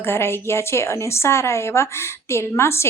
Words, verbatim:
વઘારાઈ ગયા છે અને સારા એવા તેલમાં શે